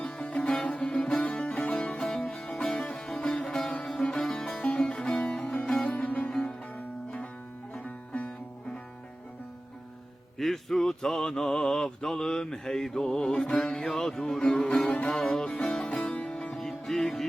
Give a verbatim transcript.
Bir sultan abdalım hey dost dünya durmaz. Gitti